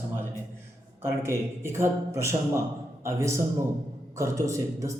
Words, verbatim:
સમાજને. કારણ કે એકાદ પ્રસંગમાં આ વ્યસનનો ખર્ચો છે દસ